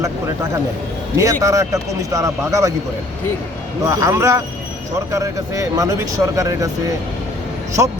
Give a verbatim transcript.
লাখ করে টাকা নেন, নিয়ে তারা একটা কমিটি তারা ভাগাভাগি করেন। তো আমরা সরকারের কাছে, মানবিক সরকারের কাছে সব